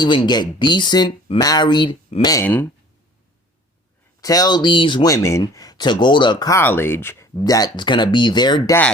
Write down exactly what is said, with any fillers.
even get decent married men tell these women to go to college that's going to be their dad